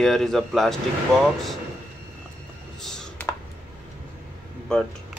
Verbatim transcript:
Here is a plastic box, but